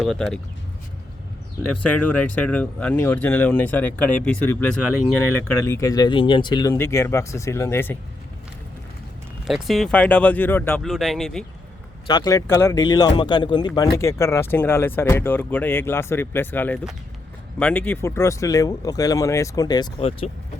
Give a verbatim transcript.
ఒక తారీఖు left side right side అన్నీ ఒరిజినల్ ఉన్నాయి సార్. ఎక్కడ ఏపీసీ రిప్లేస్ కావాలి, ఇంజన్ ఆయిల్ ఎక్కడ లీకేజ్ లేదు, ఇంజన్ సిల్ ఉంది, గేర్ బాక్స్ సిల్ ఉంది. వేసి XEV five double zero W nine ఇది చాక్లెట్ కలర్, ఢిల్లీలో అమ్మకానికి ఉంది. బండికి ఎక్కడ రస్టింగ్ రాలేదు సార్, ఏ డోర్కి కూడా ఏ గ్లాసు రిప్లేస్ కాలేదు. బండికి ఫుట్ రోస్ట్లు లేవు, ఒకవేళ మనం వేసుకుంటే వేసుకోవచ్చు.